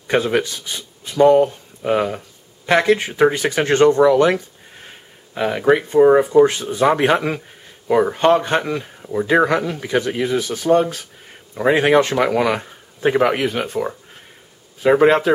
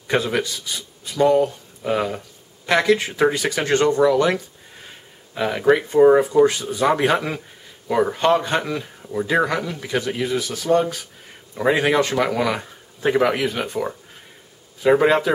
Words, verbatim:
because of its small uh, package, thirty-six inches overall length. Uh, great for, of course, zombie hunting or hog hunting or deer hunting because it uses the slugs or anything else you might want to think about using it for. So everybody out there,